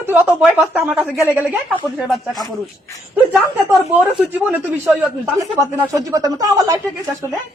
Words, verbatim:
তুই অত ভয় পাচ্ছে আমার কাছে গেলে গেলে গে কাপুরুষের বাচ্চা কাপুরুষ তুই জানতে তোর বউর জীবনে তুমি সহ্য জানতে পারতি না সহ্য করতে তো আমার লাইফটাকে শেষ করলে